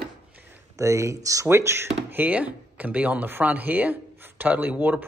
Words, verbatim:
The switch here can be on the front here, totally waterproof.